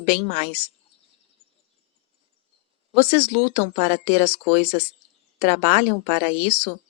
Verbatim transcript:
bem mais. Vocês lutam para ter as coisas, trabalham para isso?